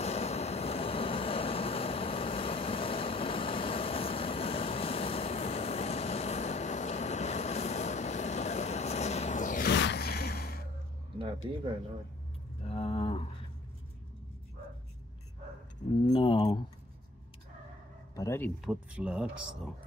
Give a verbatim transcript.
Nào tí về thôi. Uh, no, but I didn't put flux though.